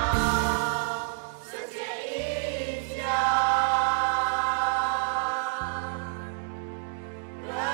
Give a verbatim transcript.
世界一家。